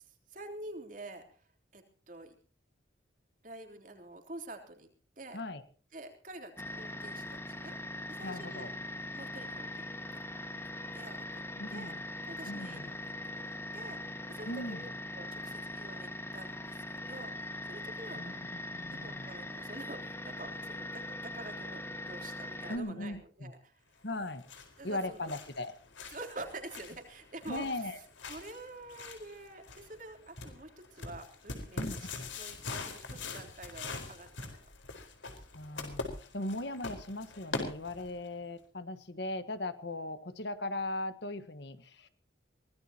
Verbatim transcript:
さんにんで、えっと、ライブにあのコンサートに行って、はい、で彼が運転したんですね。で最初にもう一人の運転手が送って、で私の家に送ってくれて、その時にこう直接言われたんですけど、その時は日本からのそのなんかその宝物をしたみたいなのもないので、はい、言われっぱなしで。そうなんですよね。でも、ね、これで、でそれあともう一つは運命の一つ段階が上がって。でももやもやしますよね。言われっぱなしで、ただこうこちらからどういうふうに